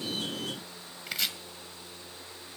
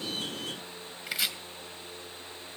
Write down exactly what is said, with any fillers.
(no speech)